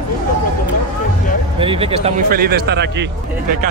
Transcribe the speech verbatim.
Me dice que está muy feliz de estar aquí. Que